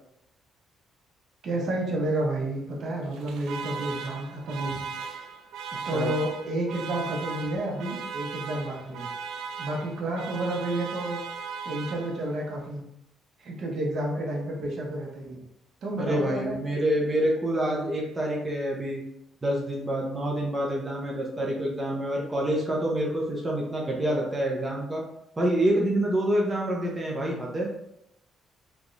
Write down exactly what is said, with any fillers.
कैसा ही चलेगा भाई, पता है मतलब मेरी तो अभी एग्जाम खत्म हो गई, तो एक एग्जाम खत्म हुई है, अभी एक एग्जाम बाकी है। बाकी क्लास वगैरह में ये तो टेंशन में चल रहा है काफ़ी क्योंकि एग्जाम के टाइम पे प्रेशर तो रहता ही है। तुम अरे बताओ भाई, यार। मेरे मेरे खुद आज एक तारीख है अभी। दस दिन बाद, नौ दिन बाद एग्जाम है, दस तारीख को एग्जाम है। और कॉलेज का तो मेरे को सिस्टम इतना घटिया लगता है एग्जाम का। भाई एक दिन में दो दो एग्जाम रख देते हैं भाई, हद है।